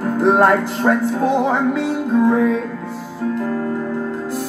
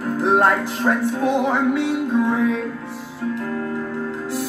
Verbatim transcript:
like transforming grace.